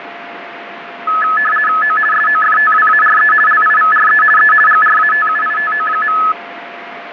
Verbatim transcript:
(no speech)